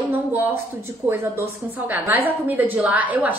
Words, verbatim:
Eu não gosto de coisa doce com salgado, mas a comida de lá eu achei